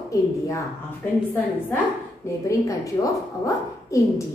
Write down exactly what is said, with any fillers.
India. Afghanistan is the neighboring country of our India.